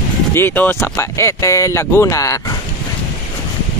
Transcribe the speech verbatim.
dito sa Paete, Laguna.